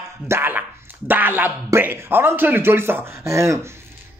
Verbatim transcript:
dans la, dans la baie. On entre le joli ça.